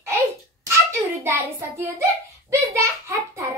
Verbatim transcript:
et ürünlerini satıyordur. Biz de hep tarım